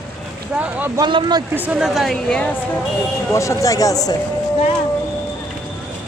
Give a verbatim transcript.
বললাম না পিছনে যাই আছে বসার জায়গা আছে।